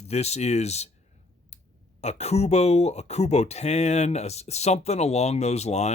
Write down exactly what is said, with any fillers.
this is a Kubo, a Kubo Tan, a, something along those lines.